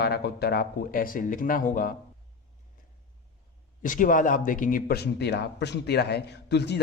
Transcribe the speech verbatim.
बारह का उत्तर आपको ऐसे लिखना होगा। इसके बाद आप देखेंगे प्रश्न तेरह। प्रश्न तेरह है तुलसीदास